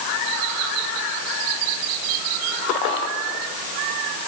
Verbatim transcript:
(no speech)